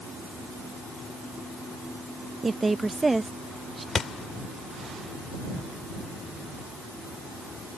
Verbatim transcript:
If they persist,